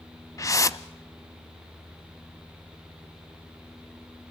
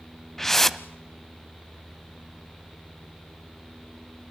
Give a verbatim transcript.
(no speech)